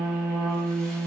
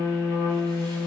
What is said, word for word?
(no speech)